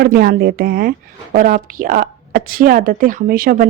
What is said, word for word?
ध्यान देते हैं और आपकी अच्छी आदतें हमेशा बनी